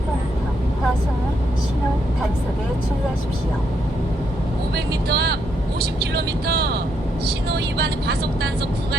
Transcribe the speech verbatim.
과속 신호 단속에 주의하십시오. 오백 미터 앞 오십 킬로미터 신호 위반 과속 단속 구간